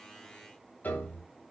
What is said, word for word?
(no speech)